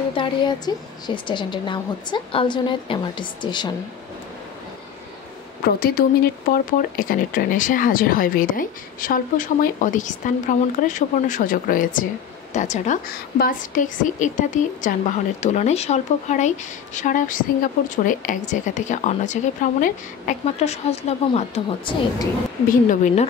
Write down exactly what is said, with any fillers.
দাঁড়িয়ে আছি সেই স্টেশনটির নাম হচ্ছে আল জুনাইদ এমআরটি স্টেশন। প্রতি দু মিনিট পর পর এখানে ট্রেন এসে হাজির হয় বিদায় স্বল্প সময় অধিক স্থান ভ্রমণ করার সুবর্ণ সুযোগ রয়েছে। তাছাড়া বাস, ট্যাক্সি ইত্যাদি যানবাহনের তুলনায় স্বল্প ভাড়ায় সারা সিঙ্গাপুর জুড়ে এক জায়গা থেকে অন্য জায়গায় ভ্রমণের একমাত্র সহজলভ্য মাধ্যম হচ্ছে এটি। ভিন্ন ভিন্ন